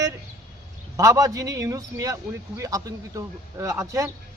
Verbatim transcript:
বাবা যিনি ইউনুস মিয়া উনি খুবই আতঙ্কিত আছেন।